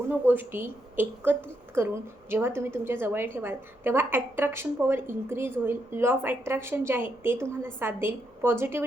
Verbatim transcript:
दोन गोष्टी एकत्रित करून जेव्हा तुम्ही तुमच्या जवळ ठेवाल तेव्हा ॲट्रॅक्शन पॉवर इन्क्रीज होईल. लॉ ऑफ ॲट्रॅक्शन जे आहे ते तुम्हाला साथ देईल. पॉझिटिव्हिटी